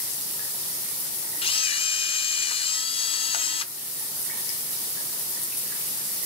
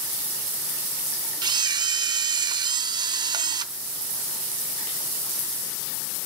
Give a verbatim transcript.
(no speech)